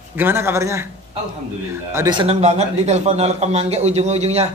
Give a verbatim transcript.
Gimana kabarnya? Alhamdulillah. Aduh seneng banget ditelepon oleh Kemangge ujung-ujungnya.